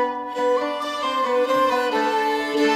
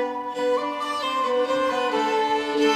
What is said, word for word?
(no speech)